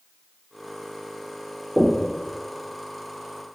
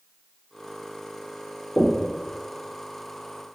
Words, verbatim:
(no speech)